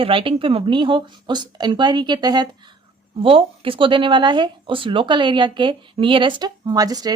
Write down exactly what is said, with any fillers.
writing पे मबनी हो उस इंक्वायरी के तहत वो किसको देने वाला है, उस लोकल एरिया के नियरेस्ट मजिस्ट्रेट